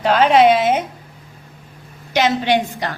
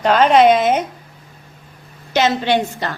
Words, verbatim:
Card आया है temperance का।